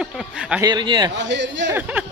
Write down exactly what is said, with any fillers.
Akhirnya. Akhirnya.